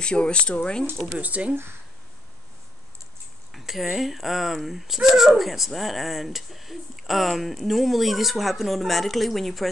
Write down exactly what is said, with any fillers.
if you're restoring or boosting. Okay, um, so let's just cancel that, and um, normally this will happen automatically when you press